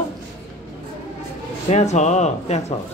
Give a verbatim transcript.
त्यहाँ छ त्यहाँ छ